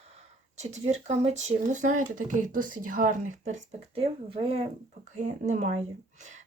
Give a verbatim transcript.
Четвірка мечів. Ну, знаєте, таких досить гарних перспектив ви поки немає.